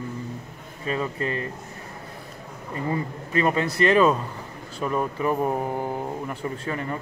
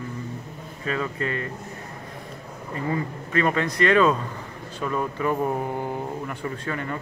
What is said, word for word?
credo che in un primo pensiero solo trovo una soluzione, no?